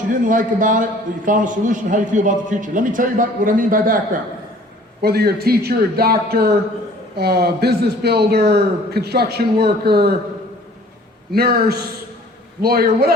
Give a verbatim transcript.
you didn't like about it, that you found a solution, how do you feel about the future? Let me tell you about what I mean by background. Whether you're a teacher, a doctor, a business builder, construction worker, nurse, lawyer, whatever.